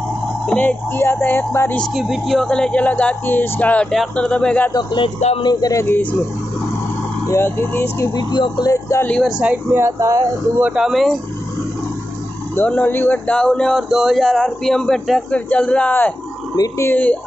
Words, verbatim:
Clutch किया था एक बार, इसकी वीडियो क्लच अलग आती है, इसका ट्रैक्टर दबेगा तो क्लच काम नहीं करेगी इसमें। ये क्योंकि इसकी वीडियो क्लच का लीवर साइड में आता है। कुबोटा में दोनों लीवर डाउन है और दो हज़ार आरपीएम पे ट्रैक्टर चल रहा है। मिट्टी